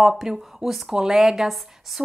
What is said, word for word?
próprio, os colegas, sua